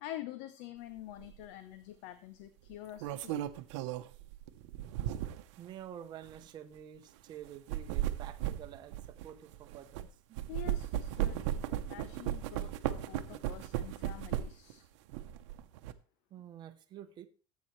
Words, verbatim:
I'll do the same and monitor energy patterns with curiosity. Ruffling up a pillow. May our wellness journey stay resilient, practical, and supportive of others. Yes, sister, compassionate growth for both of us and families. Mm, absolutely.